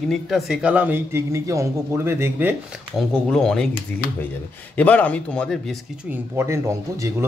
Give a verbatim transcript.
টেকনিকটা শেখালাম, এই টেকনিকে অঙ্ক করবে, দেখবে অঙ্কগুলো অনেক ইজিলি হয়ে যাবে। এবার আমি তোমাদের বেশ কিছু ইম্পর্টেন্ট অঙ্ক যেগুলো